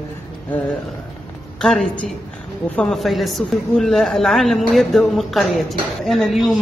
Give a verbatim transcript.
قريتي، وفما فيلسوف يقول العالم يبدأ من قريتي. أنا اليوم